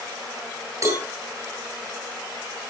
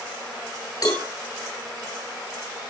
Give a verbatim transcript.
(no speech)